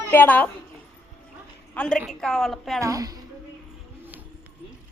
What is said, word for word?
పేడ అందరికి కావాలి పేడ